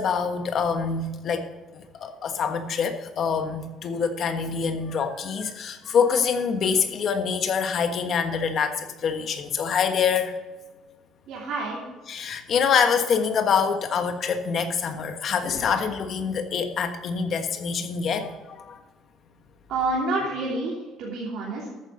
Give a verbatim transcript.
about um, like a summer trip um, to the Canadian Rockies, focusing basically on nature, hiking, and the relaxed exploration. So, hi there. Yeah, hi. You know, I was thinking about our trip next summer. Have you started looking a- at any destination yet? Uh, not really, to be honest.